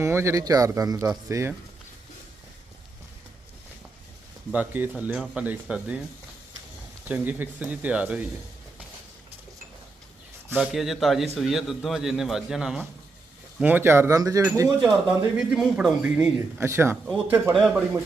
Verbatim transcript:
ਉਹ ਜਿਹੜੀ ਚਾਰ ਦੰਦ ਦੱਸਦੇ ਆ। ਬਾਕੀ ਥੱਲੇ ਆਪਾਂ ਦੇਖ ਸਕਦੇ ਆ ਚੰਗੀ ਫਿਕਸ ਜੀ ਤਿਆਰ ਹੋਈ ਹੈ। ਬਾਕੀ ਅਜੇ ਤਾਜੀ ਸੂਈ ਹੈ, ਦੁੱਧੋਂ ਅਜੇ ਇਹਨੇ ਵੱਧ ਜਾਣਾ ਵਾ। ਮੂੰਹ ਚਾਰ ਦੰਦ ਜੇ ਵੀਰ ਜੀ? ਮੂੰਹ ਚਾਰ ਦੰਦ ਵੀਰ ਜੀ, ਮੂੰਹ ਫੜਾਉਂਦੀ ਨਹੀਂ ਜੇ। ਅੱਛਾ, ਉਹ ਉੱਥੇ ਫੜਿਆ ਬੜੀ